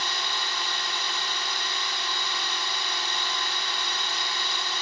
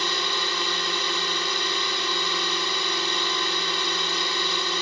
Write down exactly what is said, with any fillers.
(no speech)